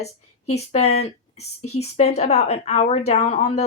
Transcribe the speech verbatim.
He spent he spent about an hour down on the